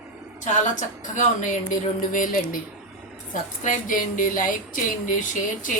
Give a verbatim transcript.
చాలా చక్కగా ఉన్నాయండి. రెండు వేలు అండి. సబ్స్క్రైబ్ చేయండి, లైక్ చేయండి, షేర్ చేయండి.